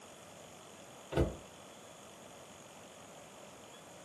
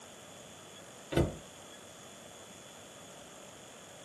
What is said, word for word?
(no speech)